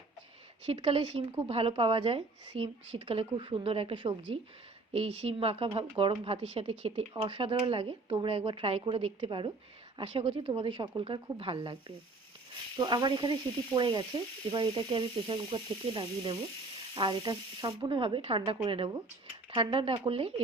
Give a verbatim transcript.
শীতকালে শিম খুব ভালো পাওয়া যায়। শিম শীতকালে খুব সুন্দর একটা সবজি। এই শিম মাখা গরম ভাতের সাথে খেতে অসাধারণ লাগে। তোমরা একবার ট্রাই করে দেখতে পারো, আশা করছি তোমাদের সকলকার খুব ভালো লাগবে। তো আমার এখানে সিটি পড়ে গেছে, এবার এটাকে আমি প্রেসার কুকার থেকে নামিয়ে নেব আর এটা সম্পূর্ণভাবে ঠান্ডা করে নেব। ঠান্ডা না করলে